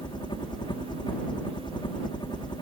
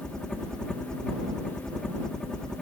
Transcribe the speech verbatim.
(no speech)